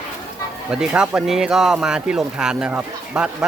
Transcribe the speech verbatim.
สวัสดีครับวันนี้ก็มาที่โรงทานนะครับบ้าน